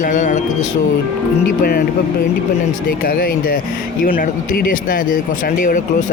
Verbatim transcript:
நல்லா நடக்குது. So independent republic independence டேக்காக இந்த ஈவெண்ட் நடக்கும். த்ரீ டேஸ் தான் இது இருக்கும். சண்டேயோட க்ளோஸ்